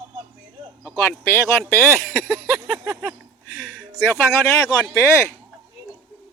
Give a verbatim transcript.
เอาก่อนเปก่อนเปเสือฟังเขาเนี่ยก่อนเป